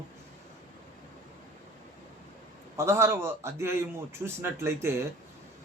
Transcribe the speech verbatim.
పదహారవ అధ్యాయము చూసినట్లయితే